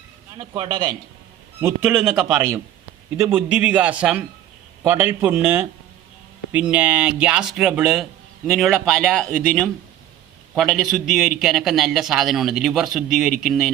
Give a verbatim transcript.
ആണ് കൊടകൻ, മുത്തുൾ എന്നൊക്കെ പറയും. ഇത് ബുദ്ധിവികാസം, കുടൽപുണ്ണ്, പിന്നെ ഗ്യാസ് ട്രബിള്, ഇങ്ങനെയുള്ള പല ഇതിനും കുടൽ ശുദ്ധീകരിക്കാനൊക്കെ നല്ല സാധനമാണ്. ഇത് ലിവർ ശുദ്ധീകരിക്കുന്നതിന്